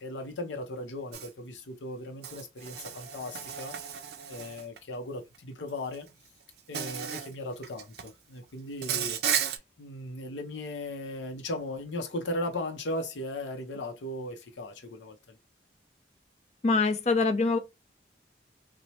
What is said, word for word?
e la vita mi ha dato ragione, perché ho vissuto veramente un'esperienza fantastica, ehm, che auguro a tutti di provare, ehm, e che mi ha dato tanto. E quindi, mhmm, le mie diciamo, il mio ascoltare la pancia si è rivelato efficace quella volta lì. Ma è stata la prima